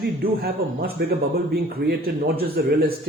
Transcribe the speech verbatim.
We do have a much bigger bubble being created, not just the real estate